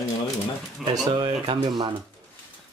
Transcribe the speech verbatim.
Eso es cambio en mano.